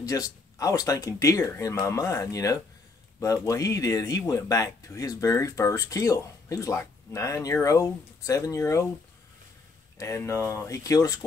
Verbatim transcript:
just, I was thinking deer in my mind, you know. But what he did, he went back to his very first kill. He was like nine year old, seven year old. And uh, he killed a squirrel.